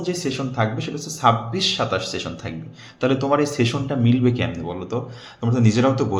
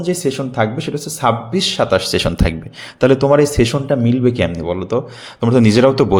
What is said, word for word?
যে সেশন থাকবে সেটা হচ্ছে ছাব্বিশ সাতাশ সেশন থাকবে। তাহলে তোমার এই সেশনটা মিলবে কেমনি বলো তো? তোমরা তো নিজেরাও তো